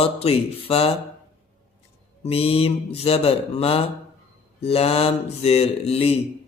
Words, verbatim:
طي فا ميم زبر ما لام زير لي